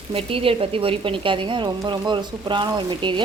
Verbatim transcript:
Material பற்றி வரி பண்ணிக்காதீங்க. ரொம்ப ரொம்ப ஒரு சூப்பரான ஒரு மெட்டீரியல்.